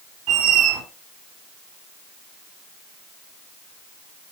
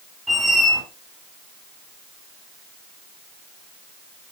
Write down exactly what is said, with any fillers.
(no speech)